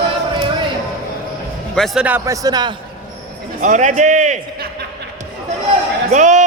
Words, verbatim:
Pwesto na, pwesto na. Oh, ready? Go!